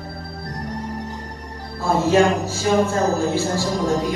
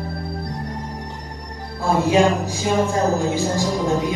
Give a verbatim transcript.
啊，一样，希望在我们日常生活的必